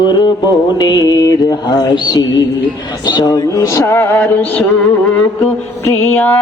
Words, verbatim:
বোনের হাসি সংসার সুখ প্রিয়া।